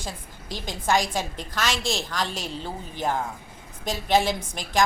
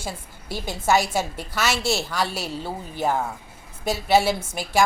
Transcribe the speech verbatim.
deep insights and दिखाएंगे hallelujah spirit realms में क्या